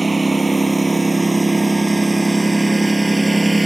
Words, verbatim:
(no speech)